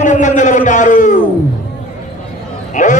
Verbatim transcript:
నిలబడ్డారు.